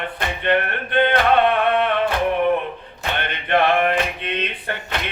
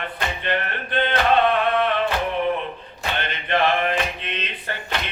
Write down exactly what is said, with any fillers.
जल्द आओ, मर जाएगी सखी।